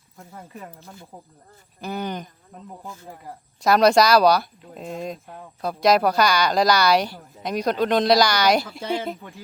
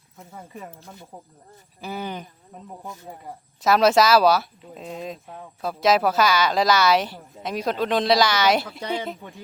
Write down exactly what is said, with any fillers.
เพิ่นสั่งเครื่องมันบ่ครบเลยอืมมันบ่ครบเลยก็สามร้อยเศร้าบ่เออขอบใจพ่อค้าหลายๆให้มีคนอุดหนุนหลายๆขอบใจผู้ที่